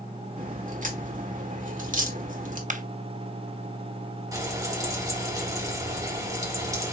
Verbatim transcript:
(no speech)